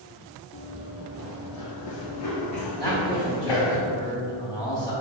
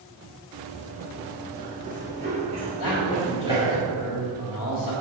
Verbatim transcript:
Not with the projector on all sides.